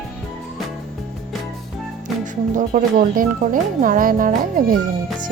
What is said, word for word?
সুন্দর করে গোল্ডেন করে নাড়ায় নাড়ায় ভেজে নিচ্ছি।